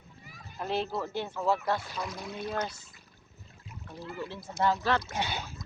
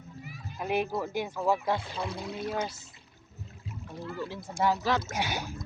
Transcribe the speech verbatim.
Kaligo din sa wagas, how many years? Kaligo din sa dagat.